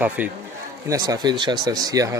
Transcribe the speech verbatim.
سفید. این از سفیدش هست، از سیاه